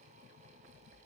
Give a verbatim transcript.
(no speech)